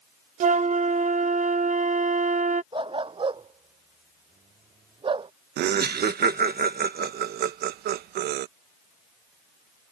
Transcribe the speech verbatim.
(no speech)